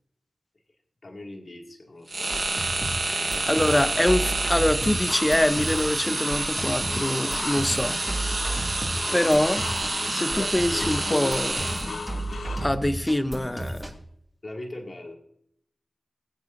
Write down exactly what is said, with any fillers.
Dammi un indizio, non lo so. Allora, è un... allora tu dici è millenovecentonovantaquattro, non so. Però, se tu pensi un po' a dei film... eh, La vita è bella.